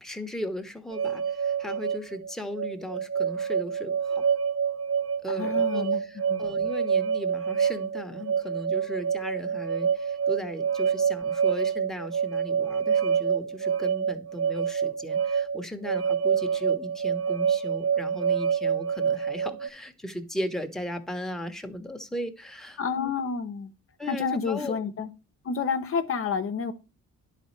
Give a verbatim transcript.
甚至有的时候吧，还会就是焦虑到可能睡都睡不好。呃，然后，啊，呃，因为年底马上圣诞，可能就是家人还都在就是想说圣诞要去哪里玩儿，但是我觉得我就是根本都没有时间。我圣诞的话估计只有一天公休，然后那一天我可能还要就是接着加加班啊什么的，所以哦，那对，真的就把我就是说你的工作量太大了，就没有